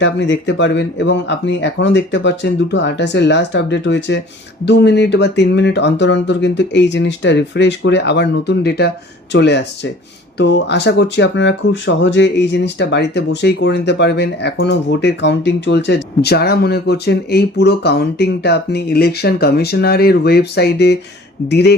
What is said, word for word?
আপনি দেখতে পারবেন। এবং আপনি এখনও দেখতে পাচ্ছেন দুটো আঠাশের লাস্ট আপডেট হয়েছে, দু মিনিট বা তিন মিনিট অন্তর অন্তর কিন্তু এই জিনিসটা রিফ্রেশ করে আবার নতুন ডেটা চলে আসছে। তো আশা করছি আপনারা খুব সহজে এই জিনিসটা বাড়িতে বসেই করে নিতে পারবেন। এখনও ভোটের কাউন্টিং চলছে, যারা মনে করছেন এই পুরো কাউন্টিংটা আপনি ইলেকশন কমিশনারের ওয়েবসাইটে ডিরেক্ট